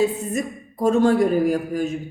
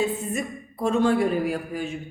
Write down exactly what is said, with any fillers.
Sizi koruma görevi yapıyor Jüpiter.